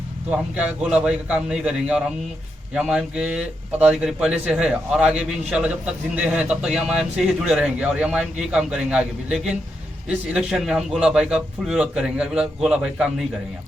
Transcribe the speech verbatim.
तो हम क्या गोला भाई का काम नहीं करेंगे। और हम एम आई एम के पदाधिकारी पहले से है और आगे भी इंशाल्लाह जब तक जिंदे हैं तब तक एम आई एम से ही जुड़े रहेंगे और एम आई एम के ही काम करेंगे आगे भी। लेकिन इस इलेक्शन में हम गोला भाई का फुल विरोध करेंगे, गोला भाई काम नहीं करेंगे।